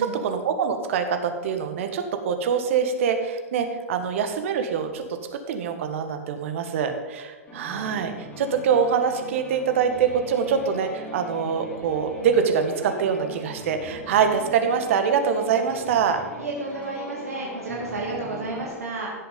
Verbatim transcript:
ちょっとこの午後の使い方っていうのをね、ちょっとこう調整して、ね、あの休める日をちょっと作ってみようかななんて思います。はい。ちょっと今日お話聞いていただいて、こっちもちょっとね、あの、こう出口が見つかったような気がして、はい、助かりました。ありがとうございました。いえ、とんでもありません。こちらこそありがとうございました。